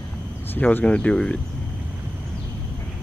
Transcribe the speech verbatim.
See how it's gonna do with it.